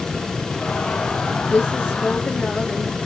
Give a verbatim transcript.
This is Melvin Road, and